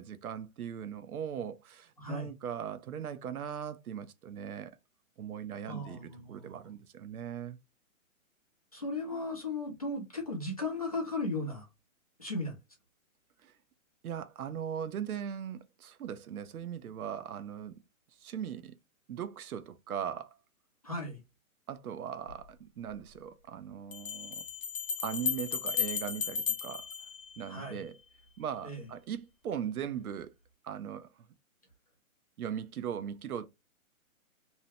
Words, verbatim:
時間っていうのを、なんはい。か取れないかなって今ちょっとね、思い悩んでいるところではあるんああ。ですよね。それはその、と結構時間がかかるような趣味なんですか？いや、あの、全然そうですね、そういう意味では、あの、趣味、読書とか、はい。あとは何でしょう、あの、アニメとか映画見たりとかなんはい。で、まあ、ええ。あ、いっぽん全部あの読み切ろう見切ろう